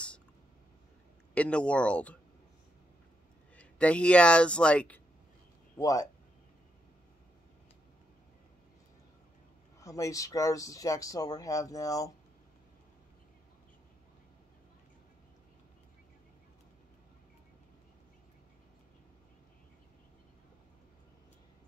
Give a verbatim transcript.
in the world. That he has, like, what? How many subscribers does Jack Silver have now?